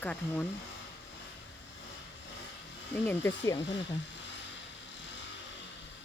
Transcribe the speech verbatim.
กัดหอนยังเห็นจะเสียงเพิ่นค่ะ